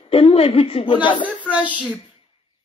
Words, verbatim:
They know everything. When I say friendship,